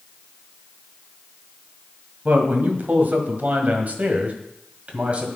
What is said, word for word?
But when you pull us up the blind downstairs, to my surprise,